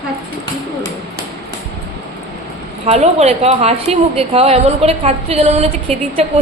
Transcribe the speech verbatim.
খাচ্ছি কি করবো, ভালো করে খাও, হাসি মুখে খাও, এমন করে খাচ্ছ যেন মনে হচ্ছে খেতে ইচ্ছা